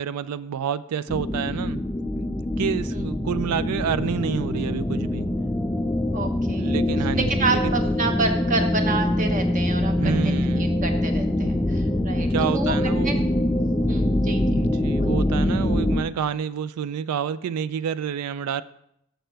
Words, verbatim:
मेरा मतलब बहुत जैसा होता है ना कि इस हुँ। कुल मिला के अर्निंग नहीं हो रही है अभी कुछ भी। ओके। लेकिन हाँ जी, लेकिन आप लेकिन अपना बन कर बनाते रहते हैं और आप कंटेंट क्रिएट हुँ, करते रहते हैं, राइट? क्या तो वो होता है ना वो कंटेंट हुँ, जी, जी, जी, वो होता है बोलिए। ना वो एक मैंने कहानी वो सुनी कहावत कि नेकी कर रहे हैं हम डार